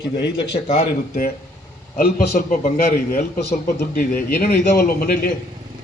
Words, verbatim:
ಇದೆ, ಐದು ಲಕ್ಷ ಕಾರ್ ಇರುತ್ತೆ, ಅಲ್ಪ ಸ್ವಲ್ಪ ಬಂಗಾರ ಇದೆ, ಅಲ್ಪ ಸ್ವಲ್ಪ ದುಡ್ಡು ಇದೆ, ಏನೇನೋ ಇದಾವಲ್ವ ಮನೇಲಿ.